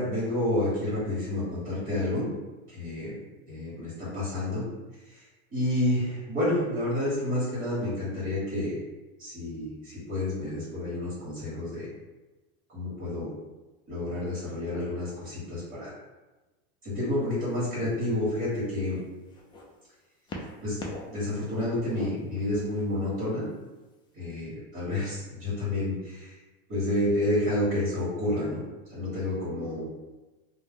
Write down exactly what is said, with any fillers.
Vengo aquí rapidísimo a contarte algo que eh, me está pasando. Y bueno, la verdad es que más que nada me encantaría que si, si puedes me des por ahí unos consejos de cómo puedo lograr desarrollar algunas cositas para sentirme un poquito más creativo. Fíjate que, pues desafortunadamente mi, mi vida es muy monótona. Eh, tal vez yo también pues he, he dejado que eso ocurra, ¿no? O sea, no tengo como